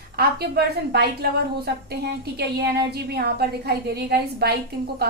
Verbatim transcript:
आपके person bike lover हो सकते हैं, ठीक है, ये एनर्जी भी यहाँ पर दिखाई दे रही है गाइस। बाइक इनको